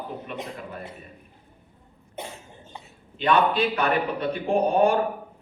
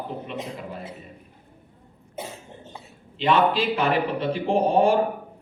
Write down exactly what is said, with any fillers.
आपको उपलब्ध करवाया गया है। ये आपके कार्य पद्धति को और